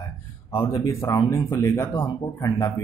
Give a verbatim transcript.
है, और जब ये सराउंडिंग से लेगा तो हमको ठंडा